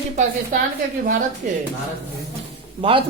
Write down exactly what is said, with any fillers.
कि पाकिस्तान के कि भारत के? भारत के। भारत